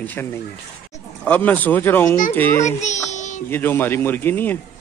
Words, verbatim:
Tension नहीं है। अब मैं सोच रहा हूँ कि ये जो हमारी मुर्गी नहीं है